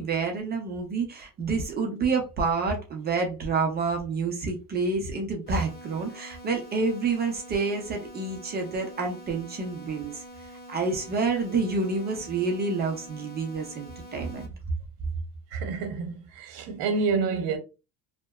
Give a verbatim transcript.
where in a movie this would be a part where drama music plays in the background while everyone stares at each other and tension builds. I swear the universe really loves giving us entertainment. And you know, yes.